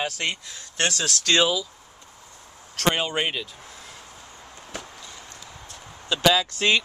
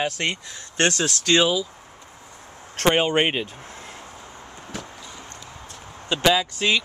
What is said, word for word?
See, this is still trail rated. The back seat